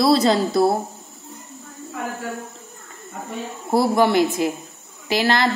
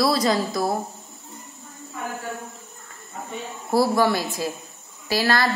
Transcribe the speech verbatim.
જીવજંતુ ખૂબ ગમે છે. તેના